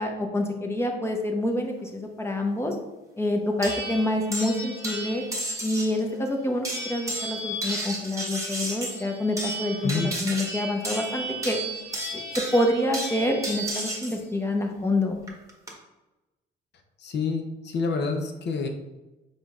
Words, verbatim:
o consejería puede ser muy beneficioso para ambos. Eh, tocar este tema es muy sensible y en este caso qué bueno que quieras buscar la solución de congelar los óvulos. Ya con el paso del tiempo la Ujú. tecnología ha avanzado bastante que se podría hacer, en este caso se investigan a fondo. Sí, sí, la verdad es que